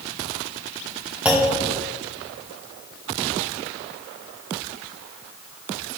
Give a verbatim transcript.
(no speech)